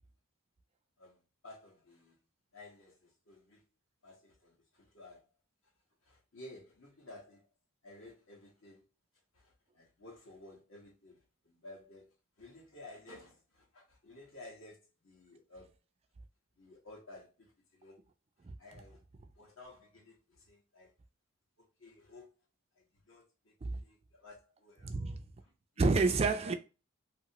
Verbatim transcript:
um, part of the nine lessons. So read passage from the scripture. Yeah, looking at it, I read everything, like word for word, everything in the Bible. Immediately I left. Immediately I left the um, the altar, the pulpit, you know. I was now beginning to say, like, okay, hope I did not make any grammatical error. Exactly.